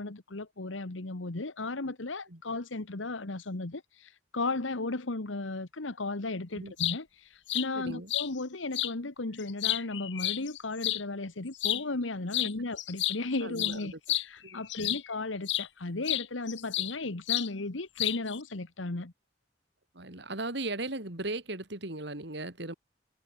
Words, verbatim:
நிறுவனத்துக்குள்ள போறேன் அப்படிங்கும்போது, ஆரம்பத்தில கால் சென்டர் தான் நான் சொன்னது. கால் தான் வோடஃபோன்க்கு நான் கால் தான் எடுத்துட்டு இருந்தேன். நான் அங்க சரிங்க. போம்போது எனக்கு வந்து கொஞ்சம் என்னடா நம்ம மறுபடியும் கால் எடுக்கிற வேலையா சரி போவோமே, அதனால என்ன படிப்படியா அதுதான், ஏறுவோமே அதுதான். அப்படின்னு கால் எடுத்தேன். அதே இடத்துல வந்து பார்த்தீங்கன்னா, எக்ஸாம் எழுதி ட்ரெய்னராவும் செலக்ட் ஆனேன். இல்ல. அதாவது இடையில பிரேக் எடுத்துட்டீங்களா நீங்க? திரும்